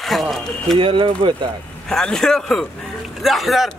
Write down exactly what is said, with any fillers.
Iya lo betul. Halo. Dah, dah.